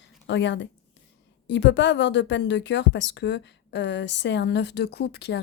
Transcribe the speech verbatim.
Regardez. Il peut pas avoir de peine de cœur parce que euh, c'est un neuf de coupe qui arrive.